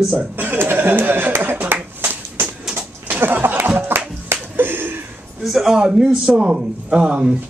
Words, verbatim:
Sir. This is a new song. Um,